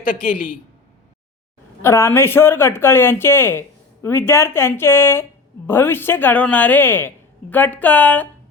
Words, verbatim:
व्यक्त केली. रामेश्वर गटकळ यांचे विद्यार्थ्यांचे भविष्य घडवणारे गटकळ